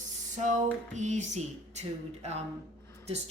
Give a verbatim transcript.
so easy to um, just